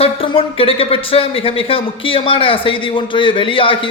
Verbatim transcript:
சற்று முன் கிடைக்கப்பெற்ற மிக மிக முக்கியமான செய்தி ஒன்று வெளியாகி